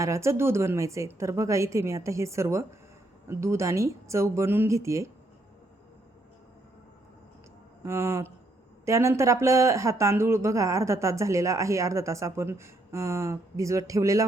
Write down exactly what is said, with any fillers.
नारळाचं दूध बनवायचं आहे. तर बघा इथे मी आता हे सर्व दूध आणि चव बनवून घेते आहे. त्यानंतर आपलं हा तांदूळ बघा अर्धा तास झालेला आहे. अर्धा तास आपण भिजवत ठेवलेला